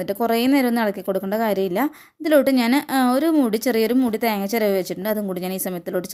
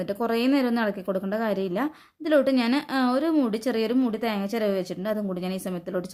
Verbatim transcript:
എന്നിട്ട് കുറേ നേരം ഒന്നും ഇളക്കി കൊടുക്കേണ്ട കാര്യമില്ല. ഇതിലോട്ട് ഞാൻ ഒരു മൂടി ചെറിയൊരു മൂടി തേങ്ങ ചിരവി വെച്ചിട്ടുണ്ട്. അതും കൂടി ഞാൻ ഈ സമയത്തിലോട്ട്